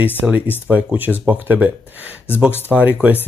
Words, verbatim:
iseli iz tvoje kuće zbog tebe, zbog stvari koje si